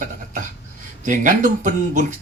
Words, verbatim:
kata-kata dengan dum pen bun